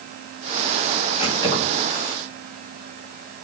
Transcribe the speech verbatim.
(no speech)